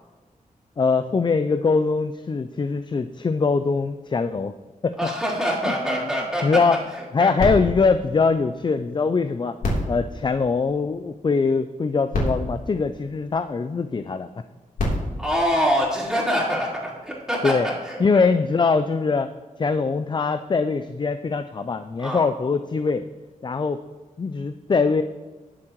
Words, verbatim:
呃，后面一个高中是其实是清高宗乾隆。你知道，还还有一个比较有趣的，你知道为什么呃乾隆会会叫清高宗吗？这个其实是他儿子给他的。哦，这对，因为你知道，就是乾隆他在位时间非常长嘛，年少的时啊，候继位，然后一直在位